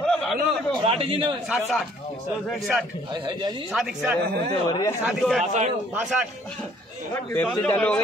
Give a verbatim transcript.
साठ साठ इकसठ सात इकसठ सात इकसठ बासठ